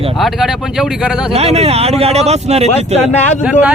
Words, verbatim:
आठ गाड्या पण जेवढी गरज असेल आठ गाड्या बसणार आहे.